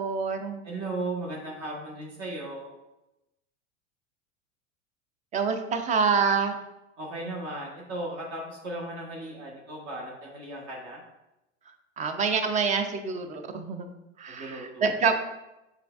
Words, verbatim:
On. Hello, magandang hapon din sa'yo. Kamusta ka? Okey naman. Ito kakatapos ko lang mananghalian, ikaw ba nagtanghalian ka na? Ah, maya-maya siguro. Nagluluto. Nagkap